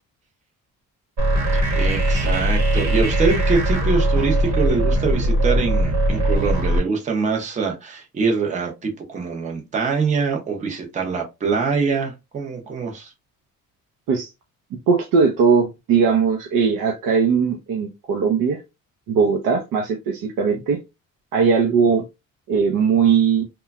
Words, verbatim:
Exacto. ¿Y a ustedes qué sitios turísticos les gusta visitar en en Colombia? ¿Les gusta más, ah, ir a tipo como montaña o visitar la playa? ¿Cómo cómo es? Pues un poquito de todo, digamos, eh, acá en, en Colombia, Bogotá más específicamente, hay algo eh, muy